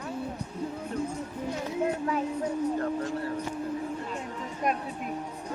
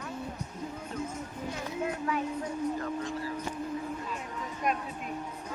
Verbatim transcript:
bike